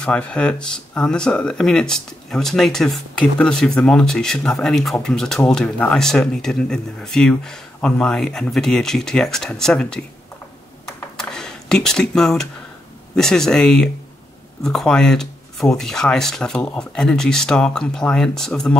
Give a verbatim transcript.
five hertz, and there's a, I mean it's you know it's a native capability of the monitor. You shouldn't have any problems at all doing that. I certainly didn't in the review on my NVIDIA G T X ten seventy. Deep sleep mode. This is a required for the highest level of Energy Star compliance of the